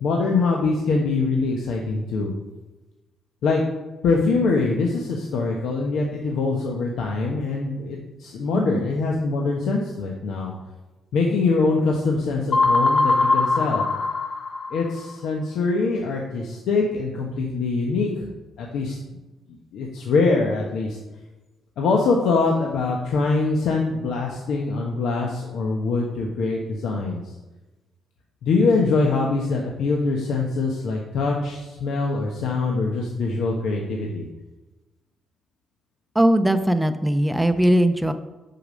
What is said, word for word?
Modern hobbies can be really exciting too. Like perfumery, this is historical and yet it evolves over time and it's modern. It has a modern sense to it now. Making your own custom scents at home that you can sell. It's sensory, artistic, and completely unique. At least it's rare, at least. I've also thought about trying scent blasting on glass or wood to create designs. Do you enjoy hobbies that appeal to your senses like touch, smell, or sound, or just visual creativity? Oh, definitely. I really enjoy